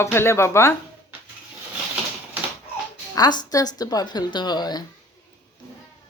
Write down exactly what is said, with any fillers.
ফেলে বাবা, আস্তে আস্তে পা ফেলতে হয়।